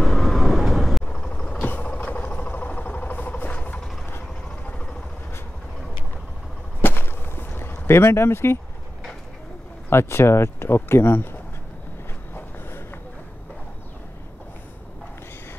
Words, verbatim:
Payment ma'am इसकी? अच्छा okay ma'am.